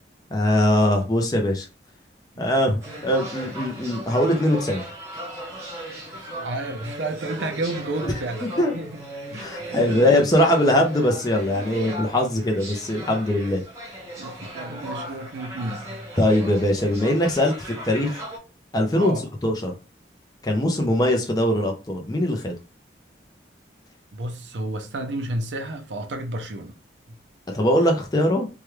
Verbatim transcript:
آه بص يا باشا. آه آه م- م- م- هقول اتنين وتسعين. عارف، لا انت انت هتجاوب جاوبت فعلا. حلو، هي بصراحة بالهبد بس يلا يعني بالحظ كده بس الحمد لله. طب ماشي كده اتنين اتنين. طيب يا باشا، بما انك سألت في التاريخ، اه، ألفين وتسعتاشر كان موسم مميز في دوري الأبطال، مين اللي خده؟ بص هو السنه دي مش هنساها، فاعتقد برشلونه. طب اقول لك اختياره.